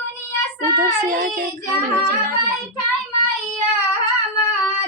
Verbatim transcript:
उधर से आ जाए।